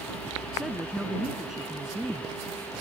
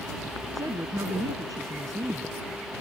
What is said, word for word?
Cedric held a handkerchief in his hand.